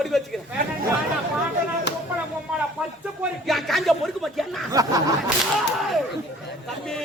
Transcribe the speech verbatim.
பச்சை பொறுக்க மாட்டியா தம்பி?